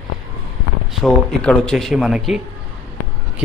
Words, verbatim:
so ఇక్కడ వచ్చేసి మనకి